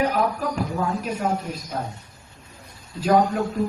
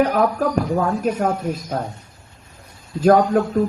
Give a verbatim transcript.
आपका भगवान के साथ रिश्ता है जो आप लोग